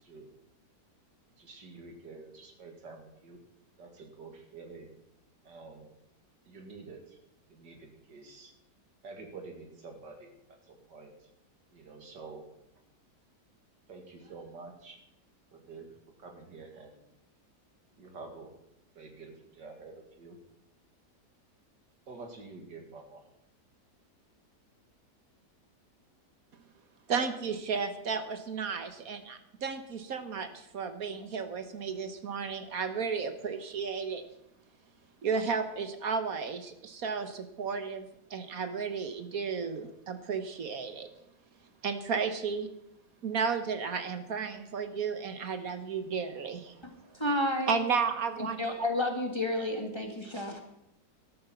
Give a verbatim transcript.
to to see you again, to spend time with you. That's a good feeling. Um, you need it. You need it because everybody needs somebody at some point, you know. So thank you so much for this, for coming here, and you have a very beautiful day ahead of you. Over to you again, Mama. Thank you, Chef. That was nice. And thank you so much for being here with me this morning. I really appreciate it. Your help is always so supportive, and I really do appreciate it. And Tracy, know that I am praying for you, and I love you dearly. Hi. And now I want to... I love you dearly, and thank you, Chef.